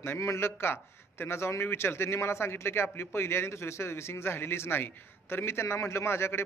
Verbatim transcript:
नाही. मी म्हणलं का, त्यांना जाऊन मी विचारलं. त्यांनी मला सांगितलं की आपली पहिली आणि दुसरी सर्व्हिसिंग झालेलीच नाही. तर मी त्यांना म्हटलं माझ्याकडे